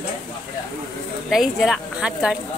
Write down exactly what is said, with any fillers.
दही जरा हाथ काट।